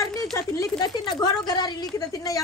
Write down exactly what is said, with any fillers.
लिख देती ना घरों घरारी लिख देती नहीं